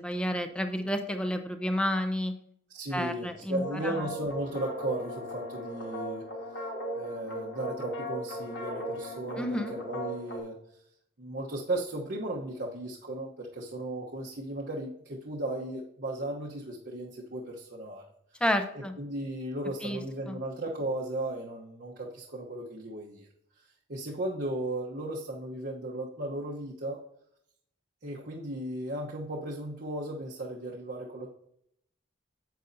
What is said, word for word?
Sbagliare, tra virgolette, "con le proprie mani" Sì, per sì, allora io non imparare. sono molto d'accordo sul fatto di, ehm, dare troppi consigli alle persone, Mh-mh. perché poi molto spesso primo non li capiscono, perché sono consigli magari che tu dai basandoti su esperienze tue personali e Certo, quindi loro stanno vivendo capisco. un'altra cosa e non non capiscono quello che gli vuoi dire. E secondo, loro stanno vivendo la la loro vita e quindi è anche un po' presuntuoso pensare di arrivare con la